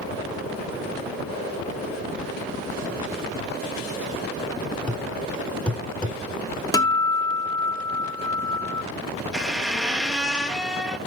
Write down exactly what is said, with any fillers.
(no speech)